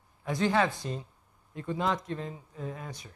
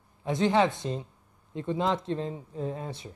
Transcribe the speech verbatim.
As we have seen, he could not give an uh, answer.